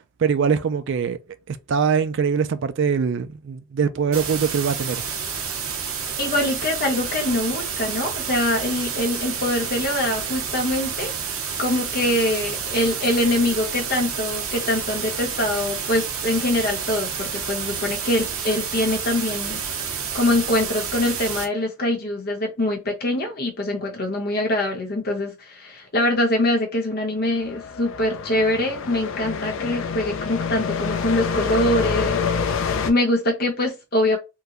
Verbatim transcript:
pero igual es como que está increíble esta parte del, del poder oculto que él va a tener. Igual y que es algo que él no busca, ¿no? O sea, el, el, el poder se lo da justamente como que el, el enemigo que tanto, que tanto han detestado, pues en general todos, porque pues se supone que él, él tiene también como encuentros con el tema de los kaijus desde muy pequeño y pues encuentros no muy agradables. Entonces, la verdad se me hace que es un anime súper chévere, me encanta que juegue como tanto como con los colores, me gusta que pues obvio